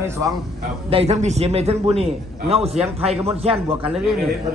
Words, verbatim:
ในสองได้ทั้งพี่เสียมได้ทั้งผู้นี่เงาเสียงไผ่กับมนต์แค้นบวกกันเรื่อยๆ